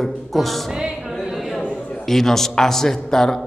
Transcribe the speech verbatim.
cosas y nos hace estar